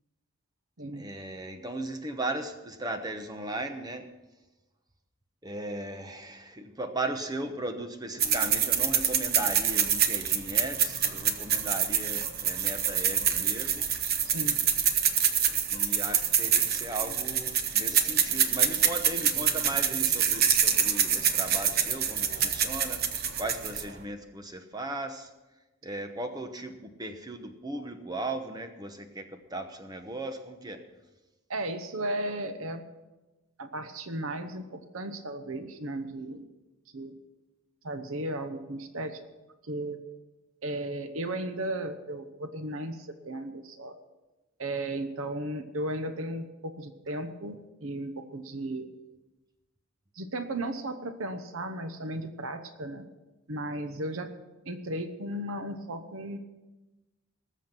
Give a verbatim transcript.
Sim. É, então existem várias estratégias online, né? É, para o seu produto especificamente, eu não recomendaria LinkedIn Ads, eu recomendaria é, Meta Ads mesmo. Sim. E acho que teria que ser algo nesse sentido. Mas me conta aí, me conta mais aí sobre, sobre esse trabalho seu, como que funciona, quais procedimentos que você faz, é, qual que é o tipo, o perfil do público-alvo, né, que você quer captar para o seu negócio, como que é? É, isso é, é a a parte mais importante, talvez, né, de, de fazer algo com estética, porque é, eu ainda, eu vou terminar em setembro só, é, então eu ainda tenho um pouco de tempo e um pouco de, de tempo não só para pensar, mas também de prática, né? Mas eu já entrei com uma- um foco em